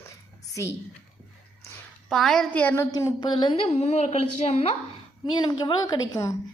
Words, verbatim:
C. இப்போ ஆயிரத்தி இரநூத்தி முப்பதுலேருந்து முந்நூறு கழிச்சிட்டோம்னா மீது நமக்கு எவ்வளோ கிடைக்கும்?